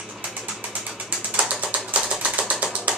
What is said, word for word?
(no speech)